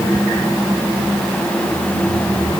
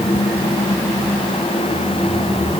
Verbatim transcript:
(no speech)